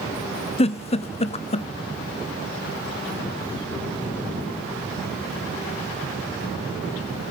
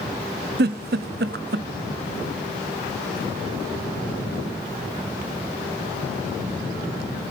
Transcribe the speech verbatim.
(no speech)